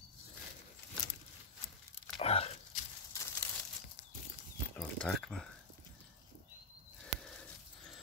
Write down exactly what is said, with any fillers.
Отак.